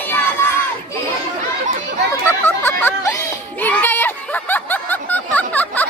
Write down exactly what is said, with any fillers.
इनका